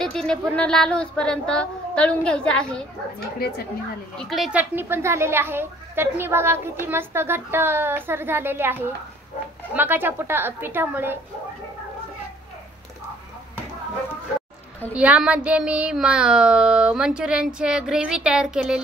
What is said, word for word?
तिने पूर्ण लाल होईपर्यंत तळून घ्यायचे आहे। इकडे चटणी झालेली इकडे चटणी पण झालेली आहे। चटणी बघा किती मस्त घट्ट सर झालेली आहे मकाच्या पिठामुळे। यामध्ये मी मंचुरियनचे ग्रेव्ही तयार केलेली